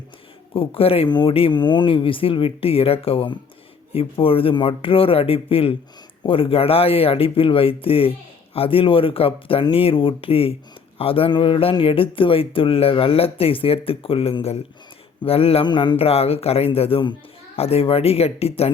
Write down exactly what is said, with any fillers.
குக்கரை மூடி மூணு விசில் விட்டு இறக்கவும். இப்பொழுது மற்றொரு அடுப்பில் ஒரு கடாயை அடுப்பில் வைத்து அதில் ஒரு கப் தண்ணீர் ஊற்றி அதனுடன் எடுத்து வைத்துள்ள வெல்லத்தை சேர்த்து கொள்ளுங்கள். வெல்லம் நன்றாக கரைந்ததும் அதை வடிகட்டி தண்ணீர்